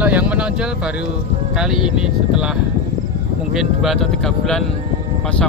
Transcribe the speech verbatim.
Yang menonjol baru kali ini setelah mungkin dua atau tiga bulan kosong.